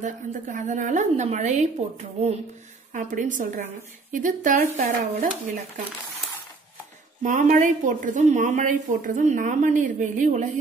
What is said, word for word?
அந்த அதனால அந்த மழையை போற்றுவோம் அப்படின்னு சொல்றாங்க. இது தேர்ட் பேராவோட விளக்கம். மாமழை போற்றுதும் மாமழை போற்றுதும் நாமநீர் வேலி உலகில்